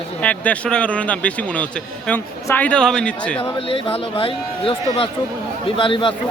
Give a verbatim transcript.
এক দেড়শো টাকা রোলের দাম বেশি মনে হচ্ছে এবং চাহিদা ভাবে নিচ্ছে ভালো ভাই গৃহস্থ বাছুক বিবারি বাছুক